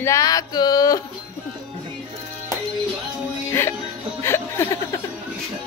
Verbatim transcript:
Laku.